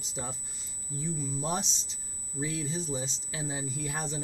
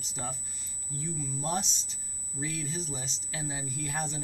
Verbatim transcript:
stuff, you must read his list, and then he has an